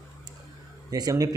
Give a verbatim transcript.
जैसे हमने